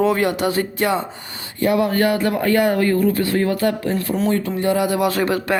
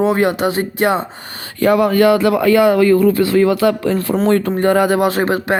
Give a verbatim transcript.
здоров'я та життя. Я, я, я, я в групі своїй WhatsApp інформую, тому для ради вашої безпеки.